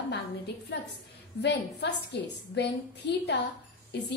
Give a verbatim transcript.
magnetic flux. When, first case, when theta is